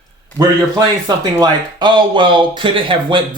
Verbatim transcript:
where you're playing something like, oh, well, could it have went